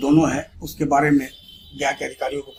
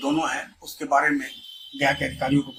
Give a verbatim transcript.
दोनों है उसके बारे में देहात के अधिकारियों को